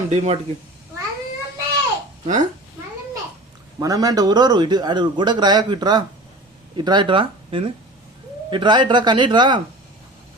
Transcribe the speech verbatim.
డిమార్ట్ కి మనమే అంటే ఊరోరు ఇటు అడు గుడకు రాయకు ఇట్రా ఇట్రా ఇట్రా ఏంది ఇట్రా ఇట్రా కానీ ఇట్రా